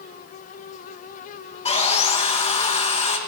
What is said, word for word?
(no speech)